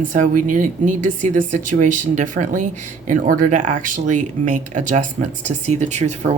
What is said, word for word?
So we need, need to see the situation differently in order to actually make adjustments to see the truth for